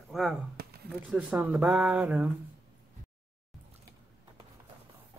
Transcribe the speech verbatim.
Wow, what's this on the bottom?